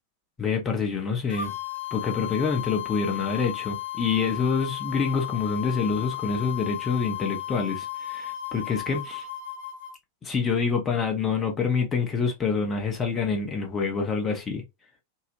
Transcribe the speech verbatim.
Ve, parce, yo no sé, porque perfectamente lo pudieron haber hecho. Y esos gringos como son de celosos con esos derechos intelectuales, porque es que si yo digo para no, no permiten que esos personajes salgan en, en juegos, algo así.